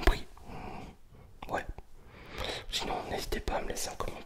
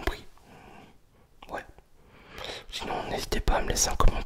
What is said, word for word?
Oui. Ouais. Sinon, n'hésitez pas à me laisser un commentaire